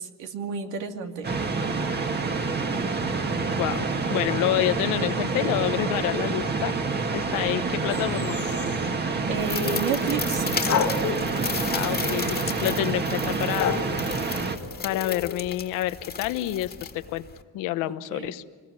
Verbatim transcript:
es muy interesante. Wow. Bueno, lo voy a tener en cuenta y lo voy a agregar a la lista. ¿Está en qué plataforma? En Netflix. Ah, ok. Lo tendré en cuenta para, para verme, a ver qué tal y después te cuento y hablamos sobre eso.